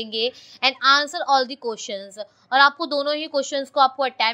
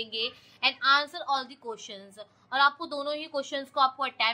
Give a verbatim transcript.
And answer all the questions. और आपको दोनों ही क्वेश्चंस को आपको अटेम्प्ट